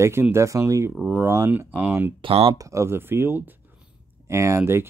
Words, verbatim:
They can definitely run on top of the field, and they